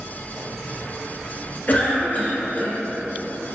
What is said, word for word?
(no speech)